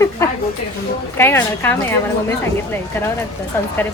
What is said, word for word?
काय करणार, काम आहे आम्हाला, मम्मी सांगितलंय करावं लागतं, संस्कारी